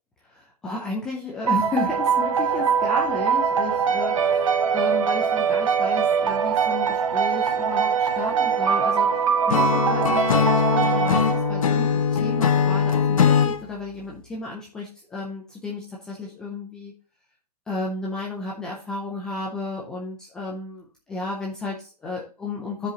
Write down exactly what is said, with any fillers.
Oh, eigentlich, äh, wenn's möglich ist, gar nicht. Ich, äh ähm, weil ich dann gar nicht weiß, äh, wie so 'n Gespräch überhaupt starten soll. Also, mich stört das tatsächlich meistens bei so 'nem Thema grade aufm Tisch liegt oder wenn jemand 'n Thema anspricht, ähm, zu dem ich tatsächlich irgendwie, ähm, 'ne Meinung habe, 'ne Erfahrung habe und, ähm, ja, wenn's halt, äh, um um